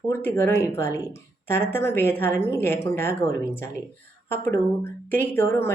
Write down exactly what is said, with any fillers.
పూర్తి గౌరవం ఇవ్వాలి. తరతమ భేదాలని లేకుండా గౌరవించాలి. అప్పుడు తిరిగి గౌరవం